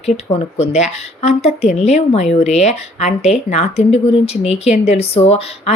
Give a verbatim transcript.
Kit కొనుక్కుందే. అంత తినలేవు మయూరి అంటే నా తిండి గురించి నీకేం తెలుసు